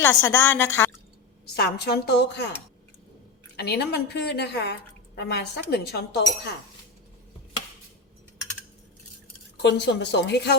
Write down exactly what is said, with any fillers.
Lazada นะคะสามช้อนโต๊ะค่ะอันนี้น้ำมันพืชนะคะประมาณสักหนึ่งช้อนโต๊ะค่ะคนส่วนผสมให้เข้า